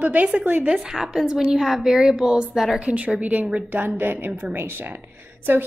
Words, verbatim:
But basically this happens when you have variables that are contributing redundant information. So